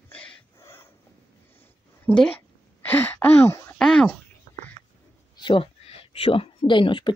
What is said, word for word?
de? Au, au. Все, все, дай нож.